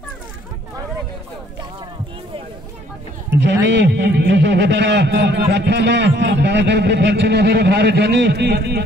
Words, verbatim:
जनी निज गोटर प्रथम दल ग्रुप पंचम ओभर बाहर जनी